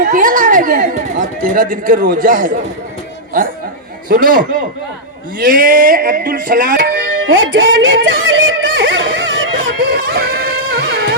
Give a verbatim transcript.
आज तेरह दिन के रोजा है। हा? सुनो ये अब्दुल सलाम